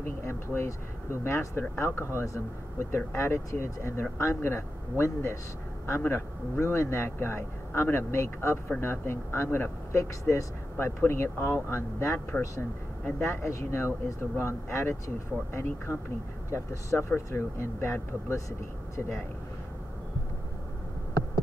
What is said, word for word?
employees who mask their alcoholism with their attitudes and their I'm going to win this, I'm going to ruin that guy, I'm going to make up for nothing, I'm going to fix this by putting it all on that person. And that, as you know, is the wrong attitude for any company to have to suffer through in bad publicity today.